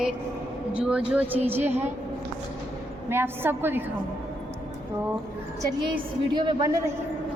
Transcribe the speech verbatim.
जो जो चीज़ें हैं मैं आप सबको दिखाऊंगी, तो चलिए इस वीडियो में बने रहिए।